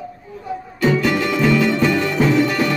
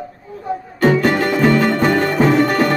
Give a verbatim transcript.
(no speech)